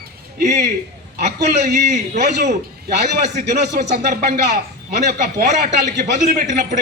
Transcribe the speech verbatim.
ఈ హక్కులు ఈ రోజు ఆదివాసీ దినోత్సవం సందర్భంగా మన యొక్క పోరాటాలకి బదులు పెట్టినప్పుడు